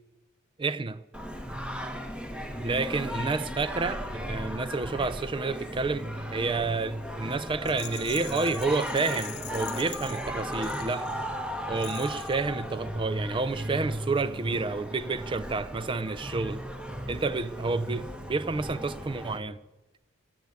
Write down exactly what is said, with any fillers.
احنا. لكن الناس فاكره، يعني الناس اللي بشوفها على السوشيال ميديا بتتكلم، هي الناس فاكره ان الاي اي هو فاهم، هو بيفهم التفاصيل. لا، هو مش فاهم التف... هو يعني هو مش فاهم الصوره الكبيره او البيج بيكتشر بتاعت مثلا الشغل. انت ب... هو بي... بيفهم مثلا تاسك معين،